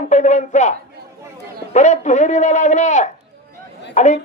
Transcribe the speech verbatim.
पैलवानचा परत दुहेरीला लागला आणि